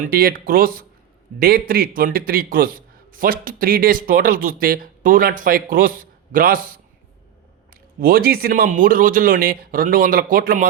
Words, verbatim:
Twenty eight crores, day three twenty three crores. First three days total చూస్తే two not five crores gross. OG cinema మూడు రోజుల్లోనే రెండు వందల కోట్ల